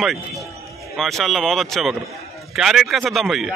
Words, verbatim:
भाई माशाल्लाह बहुत अच्छा बकरा। क्या रेट का सद्दाम भाई है?